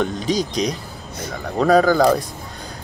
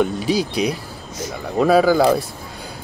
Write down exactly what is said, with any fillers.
El dique de la laguna de Relaves